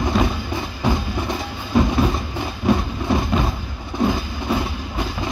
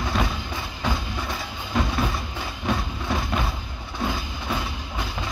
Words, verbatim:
(no speech)